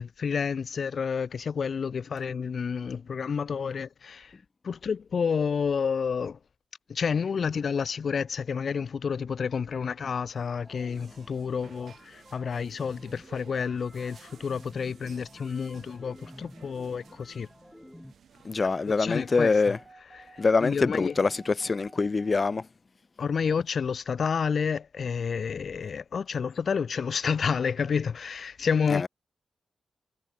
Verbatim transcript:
freelancer, che sia quello che fare il, il programmatore, purtroppo cioè, nulla ti dà la sicurezza che magari in futuro ti potrai comprare una casa, che in futuro avrai i soldi per fare quello, che in futuro potrai prenderti un mutuo. Purtroppo è così. Già, è La situazione è questa. veramente, Quindi veramente ormai brutta la situazione in cui viviamo. Ormai o c'è lo statale, eh, o c'è lo statale o c'è lo statale, capito? Siamo Eh,